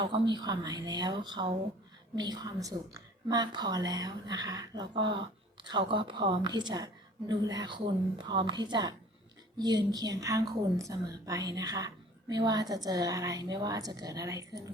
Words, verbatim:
เขาก็มีความหมายแล้วเขามีความสุขมากพอแล้วนะคะแล้วก็เขาก็พร้อมที่จะดูแลคุณพร้อมที่จะยืนเคียงข้างคุณเสมอไปนะคะไม่ว่าจะเจออะไรไม่ว่าจะเกิดอะไรขึ้น